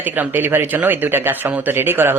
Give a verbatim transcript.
ব্যতিক্রম ডেলিভারির জন্য এই দুইটা গাছ সম্ভবত রেডি করা